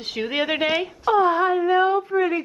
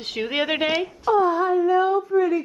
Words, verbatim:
the shoe the other day? Oh, hello, pretty